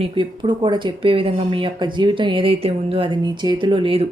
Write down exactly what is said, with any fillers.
మీకు ఎప్పుడు కూడా చెప్పే విధంగా మీ యొక్క జీవితం ఏదైతే ఉందో అది నీ చేతిలో లేదు.